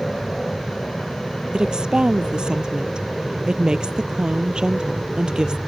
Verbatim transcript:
It expands the sentiment. It makes the clown gentle and gives